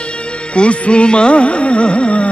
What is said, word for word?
कुसुमा